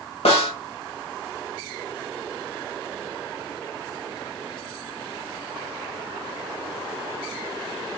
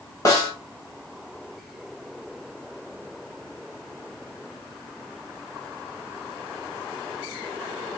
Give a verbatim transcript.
(no speech)